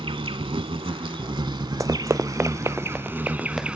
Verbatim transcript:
(no speech)